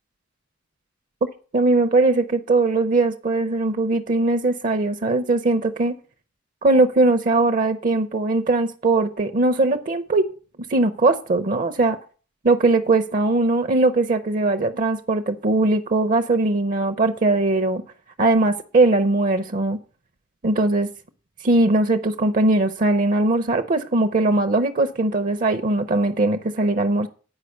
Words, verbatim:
Uy, a mí me parece que todos los días puede ser un poquito innecesario, ¿sabes? Yo siento que con lo que uno se ahorra de tiempo en transporte, no solo tiempo, y- sino costos, ¿no? O sea, lo que le cuesta a uno en lo que sea que se vaya, transporte público, gasolina, parqueadero, además el almuerzo. Entonces, si, no sé, tus compañeros salen a almorzar, pues como que lo más lógico es que entonces ahí uno también tiene que salir a almorzar.